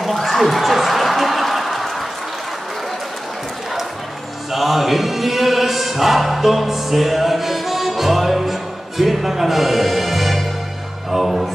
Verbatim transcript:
Sagen wir, es hat uns sehr gefreut. Vielen Dank an alle. Auf